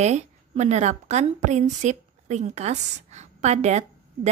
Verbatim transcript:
menerapkan prinsip ringkas, padat,